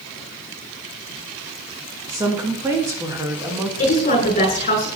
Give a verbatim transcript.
Some complaints were heard among... It is one of the best house